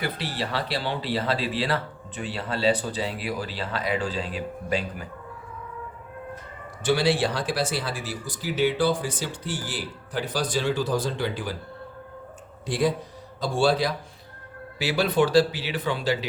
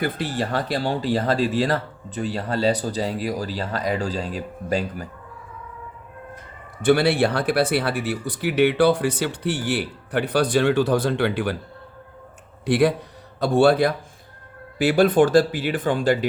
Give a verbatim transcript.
Fifty यहाँ के amount यहाँ दे दिए ना, जो यहाँ लेस हो जाएंगे और यहाँ ऐड हो जाएंगे बैंक में। जो मैंने यहाँ के पैसे यहाँ दे दिए, उसकी डेट ऑफ रिसिप्ट थी ये थर्टी फर्स्ट जनवरी टू थाउजेंड ट्वेंटी वन, ठीक है। अब हुआ क्या, payable for the period from the